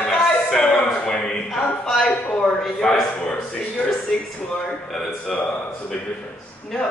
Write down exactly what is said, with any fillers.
Like seven twenty. I'm five four and you're five four. Six you're six four. Yeah, that's uh, that's a big difference. No.